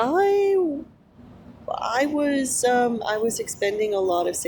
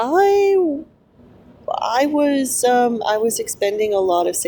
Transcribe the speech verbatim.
I I was um, I was expending a lot of